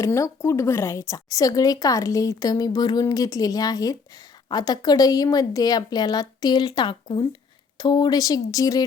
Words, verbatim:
पूर्ण कूट भरायचा. सगळे कारले इथं मी भरून घेतलेले आहेत. आता कढईमध्ये आपल्याला तेल टाकून थोडेसे जिरे